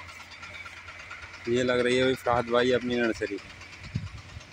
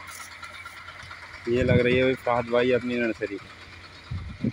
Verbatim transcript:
ये लग रही है भाई फहद भाई अपनी नर्सरी।